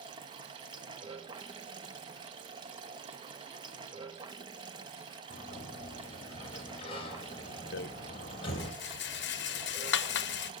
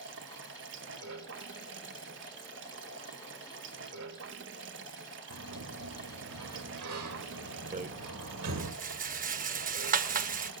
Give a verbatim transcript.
Go.